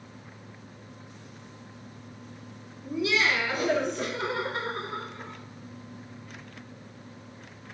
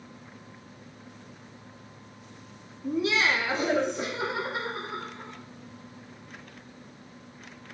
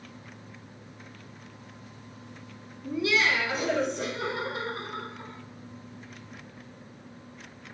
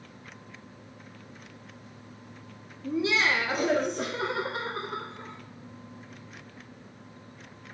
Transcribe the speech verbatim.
Nie, ale roz...